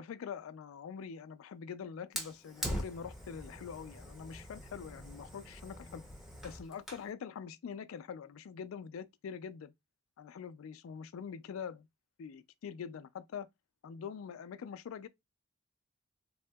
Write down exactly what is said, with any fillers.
على فكرة أنا عمري أنا باحب جدًا الأكل، بس يعني عمري ما رُحت للحلو أوي، يعني أنا مش fan حلو يعني ما اخرجش عشان آكل حلو، بس من أكتر الحاجات اللي حمستني هناك الحلو، أنا باشوف جدًا فيديوهات كتيرة جدًا عن الحلو في باريس، هُم مشهورين بكده ب كتير جدًا، حتى عندهم أماكن مشهورة جدًا.